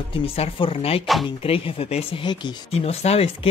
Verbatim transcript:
Optimizar Fortnite en Increíble F P S X. Si no sabes qué